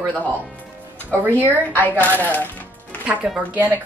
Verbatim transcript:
over the haul. Over here, I got a pack of organic